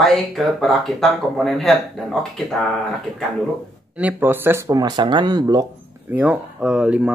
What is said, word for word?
sampai ke perakitan komponen head. Dan oke, kita rakitkan dulu. Ini proses pemasangan blok Mio eh, lima